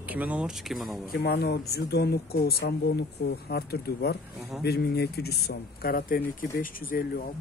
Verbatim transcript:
Кимонолорчу кимонолор? Кимоно дзюдонуку, самбонуку ар түрдүү бар. бир миң эки жүз сом. Каратеники беш жүз элүү.